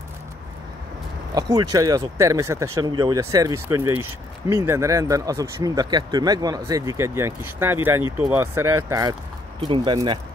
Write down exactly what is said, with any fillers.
A kulcsai azok természetesen úgy, ahogy a szervizkönyve is, minden rendben, azok is mind a kettő megvan. Az egyik egy ilyen kis távirányítóval szerelt, tehát tudunk benne